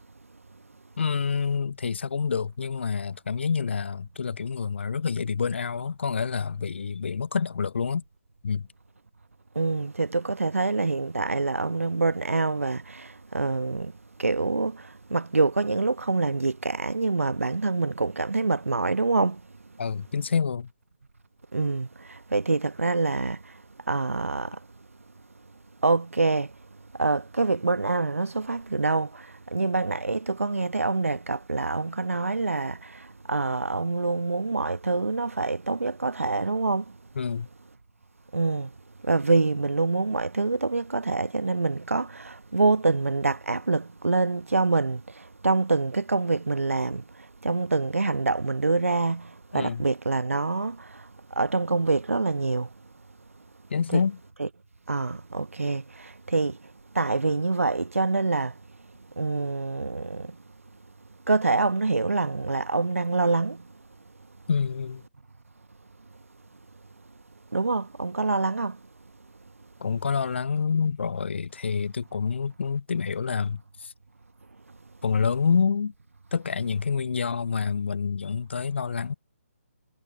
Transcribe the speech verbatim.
Ừm, thì sao cũng được, nhưng mà cảm giác như là tôi là kiểu người mà rất là dễ bị burn out á, có nghĩa là bị bị mất hết động lực luôn á. Ừ. Ừm, thì tôi có thể thấy là hiện tại là ông đang burn out và, ờ, kiểu, mặc dù có những lúc không làm gì cả nhưng mà bản thân mình cũng cảm thấy mệt mỏi, đúng không? Ừ, chính xác luôn. Ừm, vậy thì thật ra là, ờ, ô ờ, cái việc burn out là nó xuất phát từ đâu? Như ban nãy tôi có nghe thấy ông đề cập là ông có nói là, ờ, ông luôn muốn mọi thứ nó phải tốt nhất có thể, đúng không? Ừ. Ừm, và vì mình luôn muốn mọi thứ tốt nhất có thể cho nên mình có vô tình mình đặt áp lực lên cho mình trong từng cái công việc mình làm, trong từng cái hành động mình đưa ra và đặc Ừ, biệt là nó ở trong công việc rất là nhiều. chính Thì xác. thì ờ, ô Thì tại vì như vậy cho nên là, ừm, cơ thể ông nó hiểu rằng là ông đang lo lắng, Ừ. đúng không? Ông có lo lắng không? Cũng có lo lắng rồi, thì tôi cũng tìm hiểu là phần lớn tất cả những cái nguyên do mà mình dẫn tới lo lắng